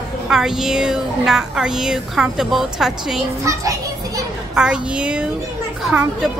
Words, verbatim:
Are you not, are you comfortable touching? Are you comfortable?